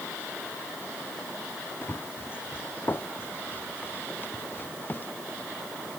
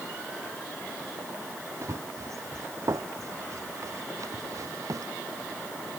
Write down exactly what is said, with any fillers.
(no speech)